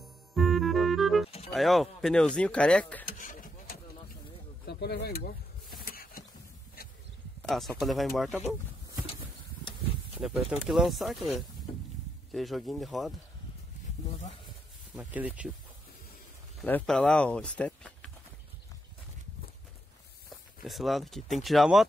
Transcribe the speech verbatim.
Aí, ó, pneuzinho careca. Só pra levar embora. Ah, só pra levar embora tá bom. Depois eu tenho que lançar aquele, aquele joguinho de roda. Naquele tipo. Leve pra lá o step. Desse lado aqui. Tem que tirar a moto.